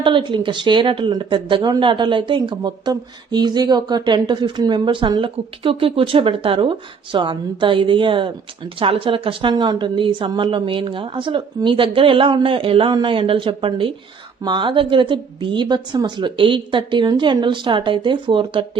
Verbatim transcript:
ఆటోలు ఇట్లా ఇంకా షేర్ ఆటోలు ఉంటాయి, పెద్దగా ఉండే ఆటోలు అయితే ఇంకా మొత్తం ఈజీగా ఒక టెన్ టు ఫిఫ్టీన్ మెంబర్స్ అందులో కుక్కి కుక్కి కూర్చోబెడతారు. సో అంత ఇదిగా అంటే చాలా చాలా కష్టంగా ఉంటుంది ఈ సమ్మర్లో మెయిన్గా. అసలు మీ దగ్గర ఎలా ఉన్నాయి ఎలా ఉన్నాయి ఎండలు చెప్పండి. మా దగ్గర అయితే బీభత్సం, అసలు ఎయిట్ థర్టీ నుంచి ఎండలు స్టార్ట్ అయితే ఫోర్ థర్టీ